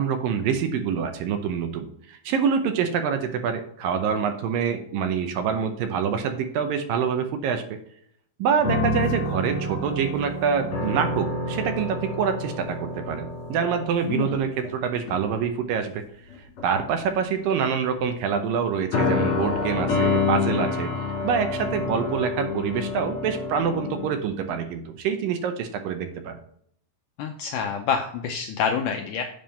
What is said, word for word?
রকম রেসিপিগুলো আছে নতুন, নতুন সেগুলো একটু চেষ্টা করা যেতে পারে। খাওয়া-দাওয়ার মাধ্যমে মানি সবার মধ্যে ভালোবাসার দিকটাও বেশ ভালোভাবে ফুটে আসবে। বা দেখা যায় যে ঘরের ছোট যেকোনো একটা নাটক সেটা কিন্তু আপনি করার চেষ্টাটা করতে পারেন। যার মাধ্যমে বিনোদনের ক্ষেত্রটা বেশ ভালোভাবেই ফুটে আসবে। তার পাশাপাশি তো নানান রকম খেলাধুলাও রয়েছে যেমন বোর্ড গেম আছে, পাজেল আছে বা একসাথে গল্প লেখার পরিবেশটাও বেশ প্রাণবন্ত করে তুলতে পারে কিন্তু। সেই জিনিসটাও চেষ্টা করে দেখতে পারেন। আচ্ছা, বাহ! বেশ দারুণ আইডিয়া।